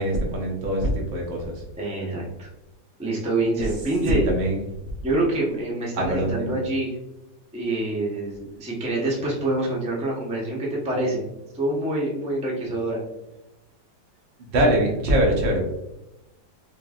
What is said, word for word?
te ponen todo ese tipo de cosas. Exacto. Listo, Vince. Sí, Vince, también. yo creo que eh, me Ah, están perdón, necesitando dime. allí. Y si querés, después podemos continuar con la conversación. ¿Qué te parece? Estuvo muy, muy enriquecedora. Dale, chévere, chévere.